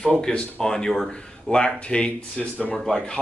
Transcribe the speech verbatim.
focused on your lactate system or glycolysis